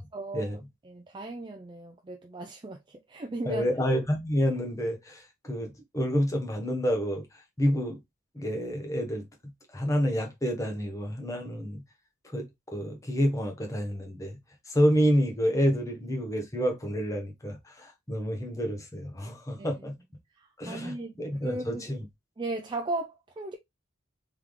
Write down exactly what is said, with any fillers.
예. 예 다행이었네요. 그래도 마지막에 왜냐하면 예. 아이 다행이었는데 그 월급 좀 받는다고 미국의 애들 하나는 약대 다니고 하나는 그 그 기계공학과 다녔는데 서민이 그 애들이 미국에서 유학 보내려니까 너무 힘들었어요. 네. 아니 네 그건 그 좋지. 예 작업 환경